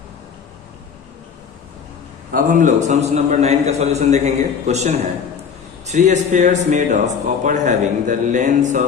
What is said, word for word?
अब हम लोग सम्स नंबर नाइन का सॉल्यूशन देखेंगे। क्वेश्चन है three spheres made of copper having the length of